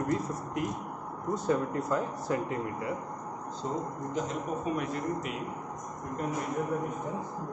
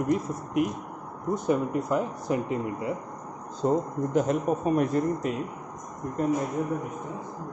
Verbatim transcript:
be fifty to seventy-five centimeter. So with the help of a measuring tape, you can measure the distance.